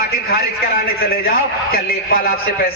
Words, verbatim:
आखिर खारिज कराने चले जाओ, क्या लेखपाल आपसे पैसे